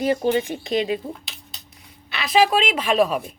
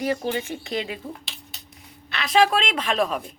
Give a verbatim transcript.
দিয়ে করেছি, খেয়ে দেখুন, আশা করি ভালো হবে।